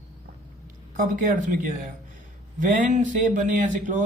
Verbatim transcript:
कब के अर्थ में किया जाएगा? व्हेन से बने ऐसे क्लॉज